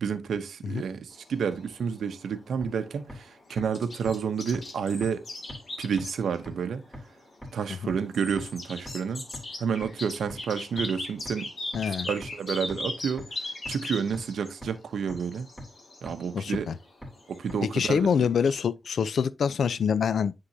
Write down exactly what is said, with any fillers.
Bizim tes Hı hı. eee, giderdik, üstümüzü değiştirdik. Tam giderken kenarda Trabzon'da bir aile pidecisi vardı böyle. Taş Hı hı. fırın, görüyorsun taş fırını. Hemen atıyor, sen siparişini veriyorsun. Senin He. siparişinle beraber atıyor. Çıkıyor önüne sıcak sıcak koyuyor böyle. Ya bu O pide, süper. o pide o Peki şey kadar mi oluyor böyle so sosladıktan sonra şimdi ben hani